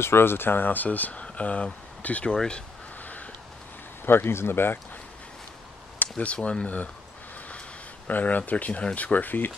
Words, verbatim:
Just rows of townhouses, uh, two stories. Parking's in the back. This one, uh, right around thirteen hundred square feet.